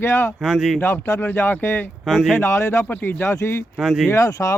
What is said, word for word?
ਗਿਆ ਹਾਂਜੀ ਦਫ਼ਤਰ ਲਿਜਾ ਕੇ ਉੱਥੇ ਨਾਲ ਇਹਦਾ ਭਤੀਜਾ ਸੀ ਜਿਹੜਾ